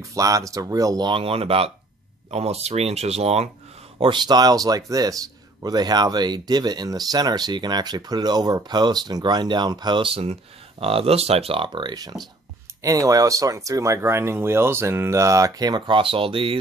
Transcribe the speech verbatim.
flat. It's a real long one, about almost three inches long. Or styles like this, where they have a divot in the center so you can actually put it over a post and grind down posts and uh, those types of operations. Anyway, I was sorting through my grinding wheels and uh, came across all these.